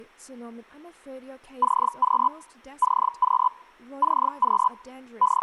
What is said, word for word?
Sir Norman, I'm afraid your case is of the most desperate. Royal rivals are dangerous.